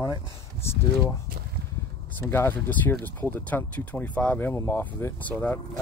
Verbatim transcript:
on it. Still, some guys are just here, just pulled the two twenty-five emblem off of it, so that